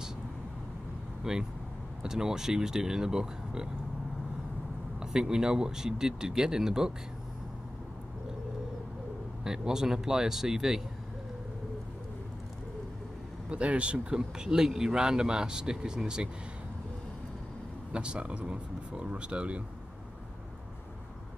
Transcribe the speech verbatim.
I mean, I don't know what she was doing in the book, but I think we know what she did to get in the book. And it wasn't a player C V. But there is some completely random ass stickers in this thing. That's that other one from before, Rust-Oleum.